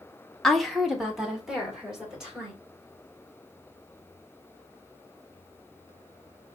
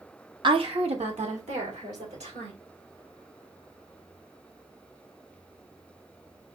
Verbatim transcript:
I heard about that affair of hers at the time.